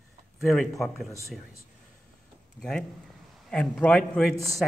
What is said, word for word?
Very popular series. Okay? And Bright Red